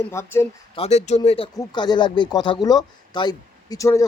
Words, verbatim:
ভাবছেন তাদের জন্য এটা খুব কাজে লাগবে এই কথাগুলো। তাই পিছনে